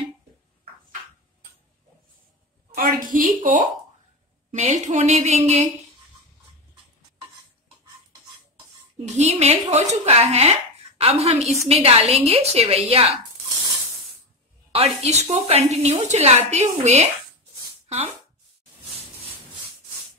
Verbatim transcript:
और घी को मेल्ट होने देंगे। घी मेल्ट हो चुका है। अब हम इसमें डालेंगे सेवैया और इसको कंटिन्यू चलाते हुए हम